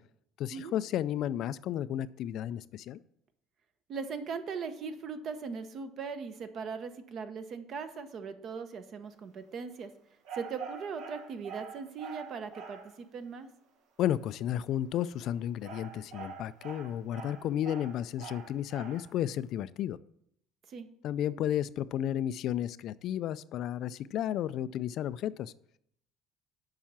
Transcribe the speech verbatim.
¿Tus Ujú. hijos se animan más con alguna actividad en especial? Les encanta elegir frutas en el súper y separar reciclables en casa, sobre todo si hacemos competencias. ¿Se te ocurre otra actividad sencilla para que participen más? Bueno, cocinar juntos usando ingredientes sin empaque o guardar comida en envases reutilizables puede ser divertido. Sí. También puedes proponer emisiones creativas para reciclar o reutilizar objetos.